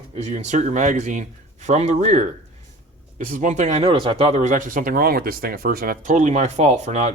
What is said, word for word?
is you insert your magazine from the rear. This is one thing I noticed. I thought there was actually something wrong with this thing at first, and that's totally my fault for not